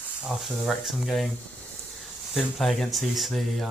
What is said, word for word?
after the Wrexham game. Didn't play against Eastleigh.